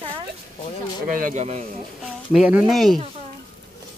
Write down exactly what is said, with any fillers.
May ano na eh.